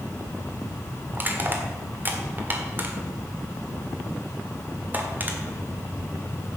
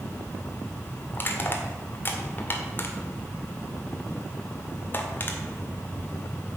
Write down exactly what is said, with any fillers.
(no speech)